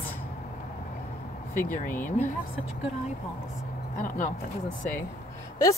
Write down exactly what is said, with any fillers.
figurine. You have such good eyeballs. I don't know. That doesn't say. This